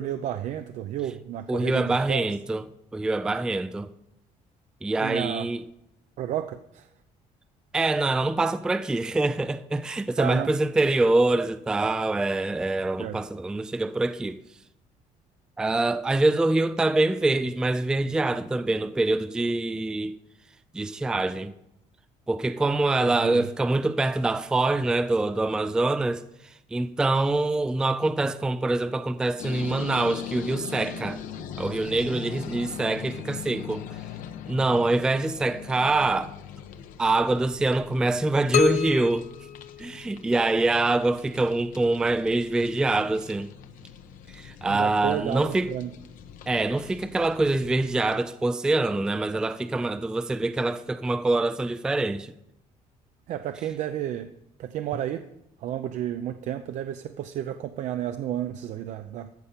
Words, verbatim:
meio barrento do rio, na O rio cabeça é dos avós. barrento. O rio é barrento. E Tem a aí. Proroca. É, não, ela não passa por aqui. Essa é mais Ah, pros interiores e tal. É, é, ela não passa, ela não chega por aqui. Ah, às vezes o rio tá bem verde, mais esverdeado também no período de, de estiagem. Porque como ela fica muito perto da foz, né, do, do Amazonas, então não acontece como, por exemplo, acontece em Manaus, que o rio seca. O Rio Negro ele, ele seca e fica seco. Não, ao invés de secar, a água do oceano começa a invadir o rio. E aí a água fica um tom mais meio esverdeado, assim. ah, que Ah, não legal, fica. sabendo. É, não fica aquela coisa esverdeada tipo oceano, né? Mas ela fica. ma- Você vê que ela fica com uma coloração diferente. É, para quem deve, para quem mora aí, ao longo de muito tempo, deve ser possível acompanhar, né, as nuances ali da, da